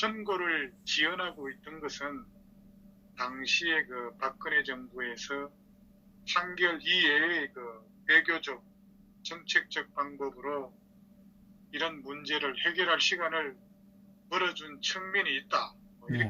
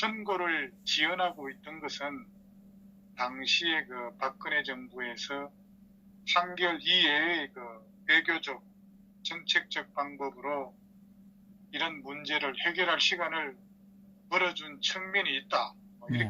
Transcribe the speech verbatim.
선거를 지연하고 있던 것은 당시에 그 박근혜 정부에서 판결 이외의 그 외교적, 정책적 방법으로 이런 문제를 해결할 시간을 벌어준 측면이 있다. 뭐 이렇게